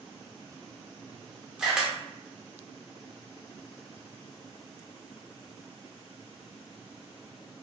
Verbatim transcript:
(no speech)